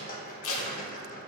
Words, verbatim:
(no speech)